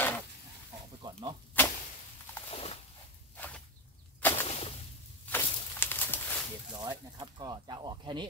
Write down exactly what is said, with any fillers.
ออกไปก่อนเนาะเรียบร้อยนะครับก็จะออกแค่นี้